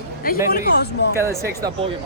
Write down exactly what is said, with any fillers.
Έχει πολύ κόσμο. Κατά τις έξι το απόγευμα.